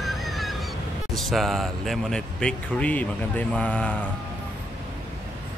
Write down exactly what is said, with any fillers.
Sa Lemonade Bakery, maganda yung mga